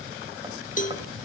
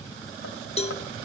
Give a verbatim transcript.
(no speech)